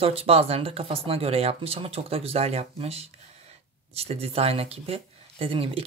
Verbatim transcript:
dört bazılarını da kafasına göre yapmış ama çok da güzel yapmış. İşte dizayn ekibi. Dediğim gibi